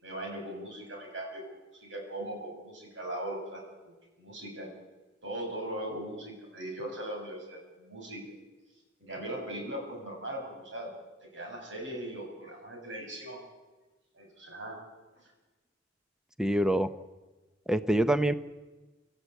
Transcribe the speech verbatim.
me baño con música, me cambio con música, como con música, lavo los platos con música, todo, todo lo hago con música, me dirijo a la universidad con música. En cambio las películas pues normal, porque, o sea, te quedan las series y los programas de televisión, entonces, ah. Sí, bro. Este, yo también